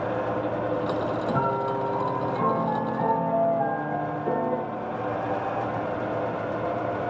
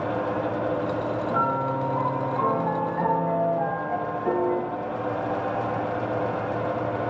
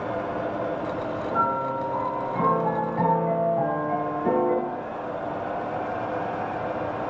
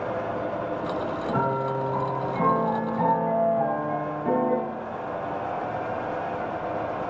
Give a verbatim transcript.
(no speech)